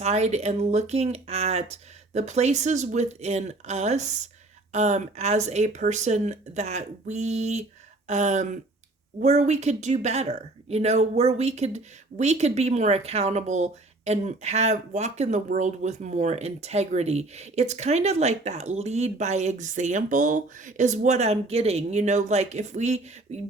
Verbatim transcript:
side and looking at the places within us um, as a person that we, um, where we could do better, you know, where we could, we could be more accountable and have walk in the world with more integrity. It's kind of like that lead by example is what I'm getting, you know, like if we